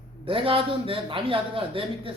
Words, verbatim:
내가 하던 내 남이 하다가 내 밑에